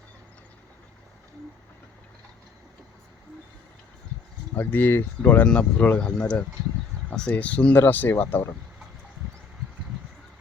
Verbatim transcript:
अगदी डोळ्यांना भुरळ घालणारं असे सुंदर असे वातावरण.